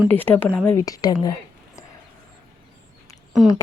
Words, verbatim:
Disturb பண்ணாமல் விட்டுட்டேங்க.